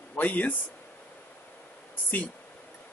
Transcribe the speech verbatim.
Y is C.